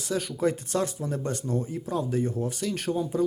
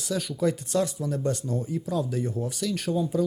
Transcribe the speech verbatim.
Все шукайте Царства Небесного і правди Його, а все інше вам приложиться.